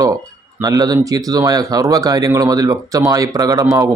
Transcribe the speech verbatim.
നല്ലതും ചീത്തതുമായ സർവ്വകാര്യങ്ങളും അതിൽ വ്യക്തമായി പ്രകടമാകും.